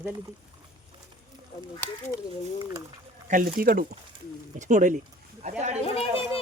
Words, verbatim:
കല്ലുത്തി കല്ലുത്തി കടു മോഡല്